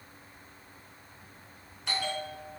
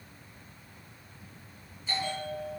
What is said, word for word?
(no speech)